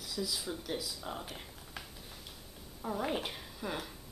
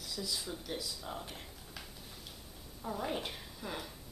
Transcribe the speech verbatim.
This is for this. Oh, okay. Alright. Huh.